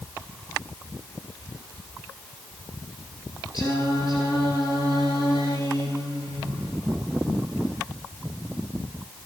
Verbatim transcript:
Time.